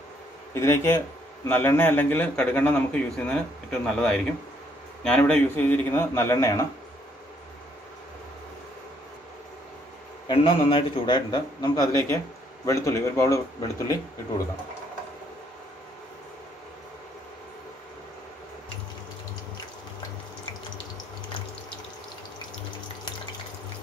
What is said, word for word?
ഇതിലേക്ക് നല്ലെണ്ണ അല്ലെങ്കിൽ കടുകെണ്ണ നമുക്ക് യൂസ് ചെയ്യുന്നതിന് ഏറ്റവും നല്ലതായിരിക്കും. ഞാനിവിടെ യൂസ് ചെയ്തിരിക്കുന്നത് നല്ലെണ്ണയാണ്. എണ്ണ നന്നായിട്ട് ചൂടായിട്ടുണ്ട്. നമുക്ക് അതിലേക്ക് വെളുത്തുള്ളി, ഒരു ബൗൾ വെളുത്തുള്ളി ഇട്ട് കൊടുക്കാം.